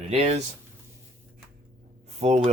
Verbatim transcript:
It is four-wheel